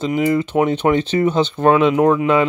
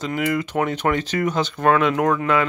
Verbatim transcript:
the new twenty twenty-two Husqvarna Norden nine